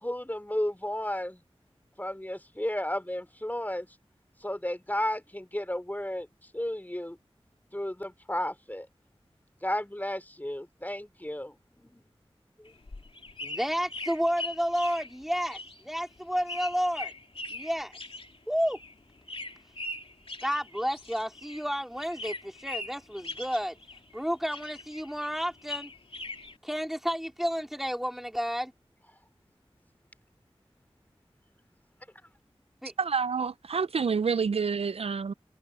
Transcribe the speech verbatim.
who to move on from your sphere of influence so that God can get a word to you through the prophet. God bless you. Thank you. That's the word of the Lord. Yes. That's the word of the Lord. Yes. Woo. God bless you. I'll see you on Wednesday for sure. This was good. Baruch, I want to see you more often. Candace, how you feeling today, woman of God? Hello. I'm feeling really good. Um,